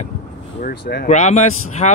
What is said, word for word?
Where's that? Grandma's house.